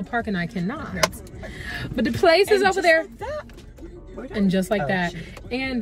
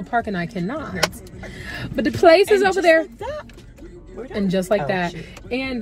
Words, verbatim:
park and I cannot. But the place is over there. And just like that. And